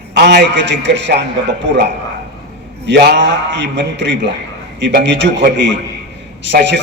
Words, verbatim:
ai cái chừng cơ sản và bậc pura ya i menteri belah i bangi ju khodi sai